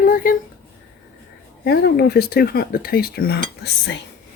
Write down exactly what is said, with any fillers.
looking. I don't know if it's too hot to taste or not. Let's see.